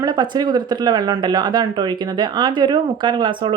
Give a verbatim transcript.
നമ്മൾ പച്ചരി കുതിർത്തിട്ടുള്ള വെള്ളം ഉണ്ടല്ലോ അതാണ് കേട്ടോ ഒഴിക്കുന്നത്. ആദ്യം ഒരു മുക്കാൽ ഗ്ലാസോളം